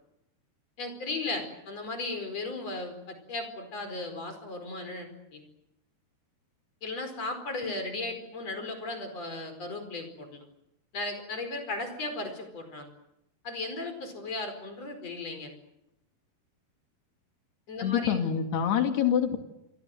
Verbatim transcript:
எனக்கு தெரியல. அந்த மாரி வெறும் வ பச்சையா போட்டா அது வாசம் வருமா என்னன்னு எனக்கு தெரியல. இல்லன்னா சாப்பாடு ரெடி ஆயிட்டுருக்கும்போது நடுவுல கூட அந்த க கருவேப்பிலைய போடலாம். நெறை நெறைய பேர் கடைசியா பறிச்சு போடுறாங்க. அது எந்த அளவுக்கு சுவையா இருக்கும்ன்றது தெரியலைங்க. இந்த மாரி கண்டிப்பாங்க. அது தாளிக்கும்போது